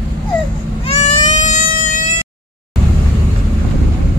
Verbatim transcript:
(no speech)